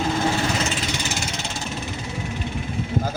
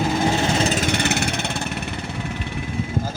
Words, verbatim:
(no speech)